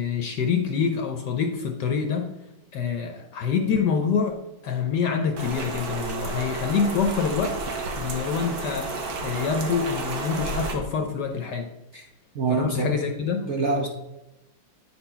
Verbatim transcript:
شريك ليك او صديق في الطريق ده آه، هيدي الموضوع اهميه عندك كبيره جدا، هيخليك توفر الوقت اللي هو انت آه، يبدو ان انت مش عارف توفره في الوقت الحالي. جربت حاجه زي كده؟ لا